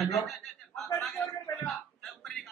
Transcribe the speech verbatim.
Yo